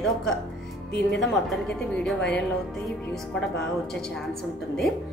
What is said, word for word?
ఒక దీని మీద మొత్తానికి అయితే వీడియో వైరల్ అవుతాయి, వ్యూస్ కూడా బాగా వచ్చే ఛాన్స్ ఉంటుంది.